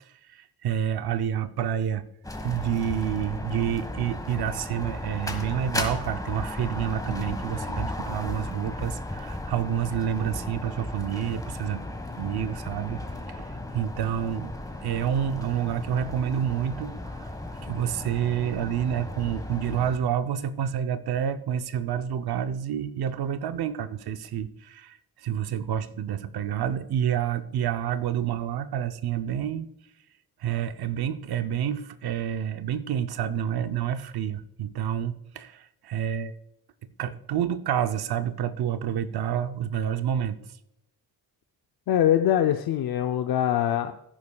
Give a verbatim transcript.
É, ali a praia de, de I- Iracema é bem legal, cara. Tem uma feirinha lá também que você pode comprar algumas roupas, algumas lembrancinhas para sua família, para seus amigos, sabe? Então é um, é um lugar que eu recomendo muito, que você ali, né, com, com dinheiro razoável, você consegue até conhecer vários lugares e, e aproveitar bem, cara. Não sei se, se você gosta dessa pegada. E a, e a água do mar lá, cara, assim, é bem é, é bem, é bem, é bem quente, sabe? Não é, não é frio. Então, ca- tudo casa, sabe? Para tu aproveitar os melhores momentos. É verdade, assim, é um lugar.